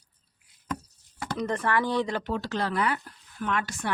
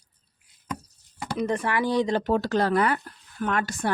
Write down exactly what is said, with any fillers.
இந்த சாணியை இதில் போட்டுக்கலாங்க. மாட்டு சாணி